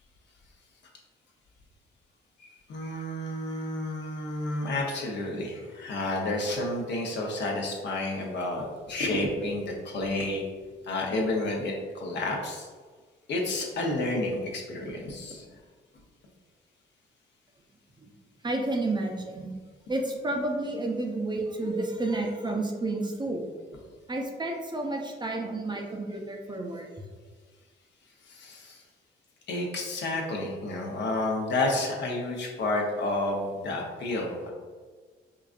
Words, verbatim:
Mm, absolutely. Uh, there's something so satisfying about shaping the clay, uh, even when it collapses. It's a learning experience. I can imagine. It's probably a good way to disconnect from screens too. I spend so much time on my computer for work. Exactly. You know, um, that's a huge part of the appeal.